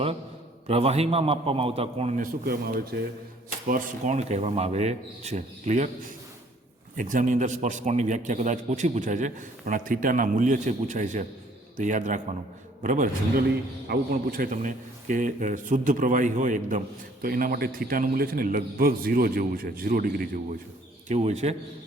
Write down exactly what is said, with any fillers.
પ્રવાહીમાં માપવામાં આવતા કોણને શું કહેવામાં આવે છે? સ્પર્શ કોણ કહેવામાં આવે છે. ક્લિયર? એક્ઝામની અંદર સ્પર્શ કોણની વ્યાખ્યા કદાચ ઓછી પૂછાય છે, પણ આ થીટાના મૂલ્ય છે પૂછાય છે, તો યાદ રાખવાનું. બરાબર. જનરલી આવું પણ પૂછાય તમને કે શુદ્ધ પ્રવાહી હોય એકદમ, તો એના માટે થીટાનું મૂલ્ય છે ને લગભગ ઝીરો જેવું છે, ઝીરો ડિગ્રી જેવું હોય છે. કેવું હોય છે?